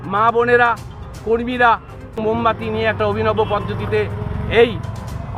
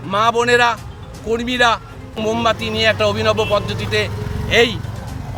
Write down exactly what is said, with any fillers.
মা বোনেরা কর্মীরা মোমবাতি নিয়ে একটা অভিনব পদ্ধতিতে এই